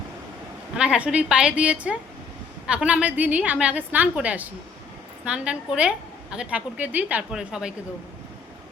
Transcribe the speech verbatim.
আমার শাশুড়ির পায়ে দিয়েছে, এখন আমি দিইনি, আমি আগে স্নান করে আসি, স্নান টান করে আগে ঠাকুরকে দিই, তারপরে সবাইকে দেবো।